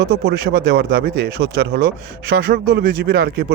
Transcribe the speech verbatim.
পরিষেবা দেওয়ার দাবিতে সোচ্চার হলো শাসক দল বিজেপির আর কে